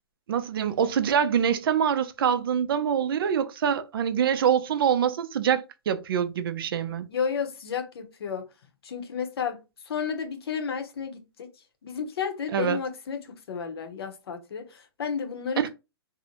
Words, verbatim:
nasıl diyeyim, o sıcağa güneşte maruz kaldığında mı oluyor, yoksa hani güneş olsun olmasın sıcak yapıyor gibi bir şey mi? Yo yo, sıcak yapıyor. Çünkü mesela sonra da bir kere Mersin'e gittik. Bizimkiler de benim Evet. aksine çok severler yaz tatili. Ben de bunları